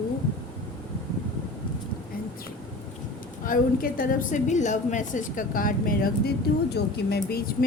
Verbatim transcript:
And three. और उनके तरफ से भी लव मैसेज का कार्ड मैं रख देती हूँ, जो कि मैं बीच में